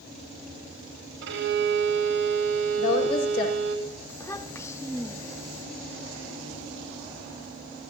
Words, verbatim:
No, it was done. Puppy.